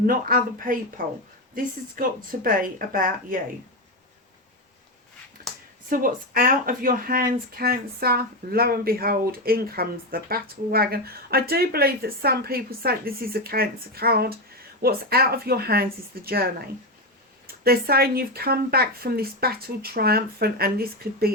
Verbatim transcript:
not other people. This has got to be about you. So what's out of your hands, Cancer? Lo and behold, in comes the battle wagon. I do believe that some people say this is a Cancer card. What's out of your hands is the journey. They're saying you've come back from this battle triumphant, and this could be